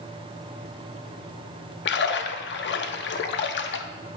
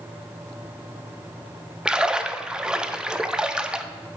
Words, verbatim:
(no speech)